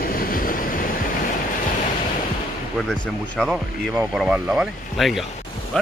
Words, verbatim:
Pues desembuchador y vamos a probarla, ¿vale? Venga.